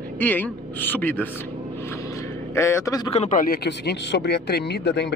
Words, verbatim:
e em subidas. É, eu estava explicando para ali aqui o seguinte sobre a tremida da embreagem.